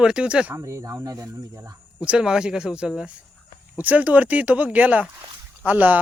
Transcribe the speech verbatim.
वरती उचल. थांब रे, धावून नाही देणार मी त्याला. उचल, मागाशी कसं उचललास? उचल तू वरती. तो बघ गेला. आला.